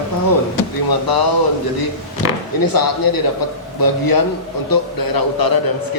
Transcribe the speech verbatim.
Tahun, lima tahun. Jadi ini saatnya dia dapat bagian untuk daerah utara dan sekitar.